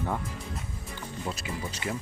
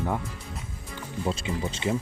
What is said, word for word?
No, boczkiem, boczkiem.